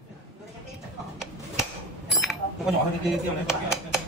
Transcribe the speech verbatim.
Có nhỏ hơn cái kia kia này.